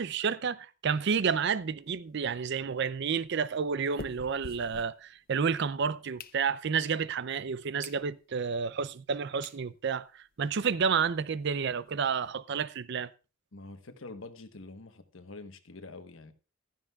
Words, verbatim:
في الشركه كان في جامعات بتجيب يعني زي مغنيين كده في اول يوم، اللي هو ال- الويلكم بارتي وبتاع. في ناس جابت حماقي، وفي ناس جابت آه، حسن تامر حسني وبتاع. ما نشوف الجامعه عندك ايه الدنيا، لو كده احطها لك في البلان. ما هو الفكرة البادجت اللي هم حاطينها لي مش كبيرة قوي يعني.